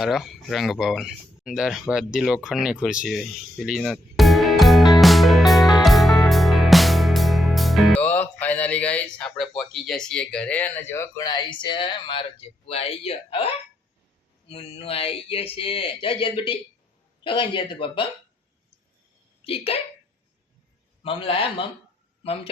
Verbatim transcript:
રંગભવન અંદર બધી લોખંડની ખુરશી હોય પેલી નથી. તો ફાઇનલી ગાઈસ આપણે પહોંચી ગયા છીએ ઘરે અને જો કોણ આવી છે મારો જેપુ આવી ગયો. હવે મુન્નુ આવી ગયો છે. જા જેત બેટી ચોકન જેત પપ્પા ચિકન મમ લાયા મમ મમ